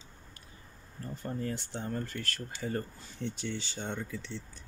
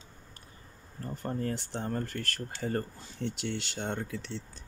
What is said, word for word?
نوفا نستعمل في شوب حلو يجي شهر جديد.